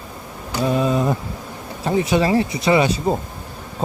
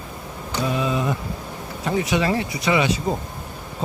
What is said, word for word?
어, 장주차장에 주차를 하시고